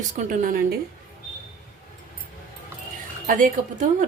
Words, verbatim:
తీసుకుంటున్నానండి. అదే కప్పుతో